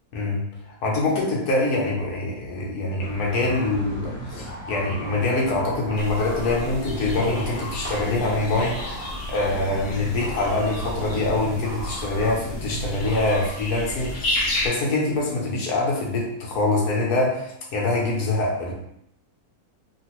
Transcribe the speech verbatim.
مم. أعتقد ممكن تبدأي يعني ب- يعني مجال، يعني مجالك أعتقد من المجالات اللي هي ممكن تقدري إنك أنت تشتغليها أونلاين، آه، من البيت على الأقل الفترة دي، أو إنك أنت تشتغليها تشتغليها فريلانسنج، بحيث إنك أنت بس ما تبقيش قاعدة في البيت خالص، لأن ده يعني ده هيجيب زهق.